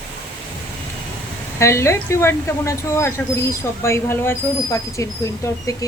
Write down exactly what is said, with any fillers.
Hello everyone, কেমন আছো? আশা করি সবাই ভালো আছো। রূপা কিচেন কুইন তরফ থেকে